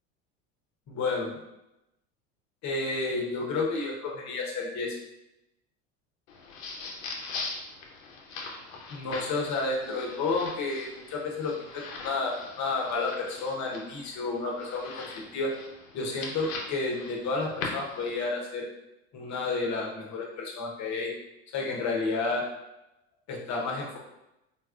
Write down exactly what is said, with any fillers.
Bueno, eh, yo creo que yo escogería ser Jesse. No sé, o sea, dentro de todo, que muchas veces lo pintan como una, una mala persona al inicio, una persona muy conflictiva, yo siento que de todas las personas puede llegar a ser una de las mejores personas que hay ahí. O sea, que en realidad está más enfocado.